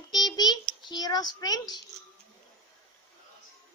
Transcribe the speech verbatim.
T B Hero Sprint.